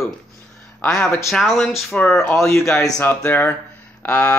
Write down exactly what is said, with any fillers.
I have a challenge for all you guys out there. Uh,